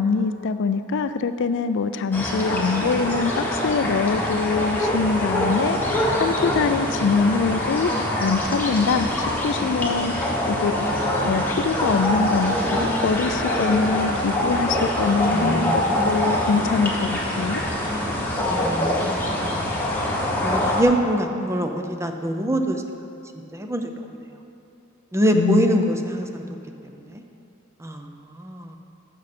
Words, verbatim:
있다 보니까 그럴 때는 뭐 잠시 안 보이는 박스에 넣어 두신 다음에 한두 달이 지난 후에도 '안 찾는다.' 싶으시면 이게 어 필요가 없는 거니까 버릴 수거나 기부하실 거나 괜찮을 것 같아요. 어 기념품 같은 걸 어디다 놓아둘 생각은 진짜 해본 적이 없네요. 눈에 보이는 곳에 항상 놓기 때문에. 아.